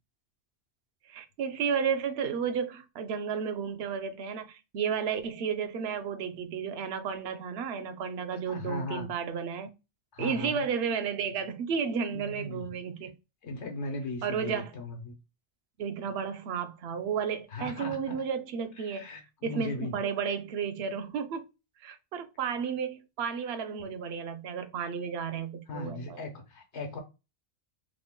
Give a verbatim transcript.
इसी वजह से तो वो जो जंगल में घूमते वगैरह है ना, ये वाला इसी वजह से मैं वो देखी थी, जो एनाकोंडा था ना, एनाकोंडा का जो दो हाँ हाँ तीन पार्ट बना है, हाँ हाँ इसी हाँ। वजह से मैंने देखा था कि ये जंगल में घूमेंगे। इनफैक्ट मैंने भी और वो इसीलिए जा देखता हूँ अभी। जो इतना बड़ा सांप था वो वाले, ऐसी मूवीज मुझे अच्छी लगती हैं मुझे जिसमें भी। बड़े बड़े क्रिएचर हो। पर पानी में, पानी वाला भी मुझे बढ़िया लगता है, अगर पानी में जा रहे हैं कुछ हाँ, वो जैसे ऐसा। एक,